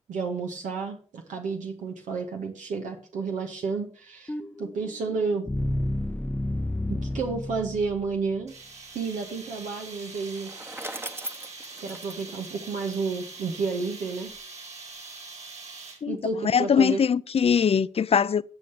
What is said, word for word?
de almoçar. Acabei de, como eu te falei, acabei de chegar aqui, tô relaxando. Tô pensando eu, o que que eu vou fazer amanhã. E ainda tem trabalho, mas eu quero aproveitar um pouco mais o, o dia livre, né? E Então, tu, o que que tu amanhã vai também fazer? tenho que, que fazer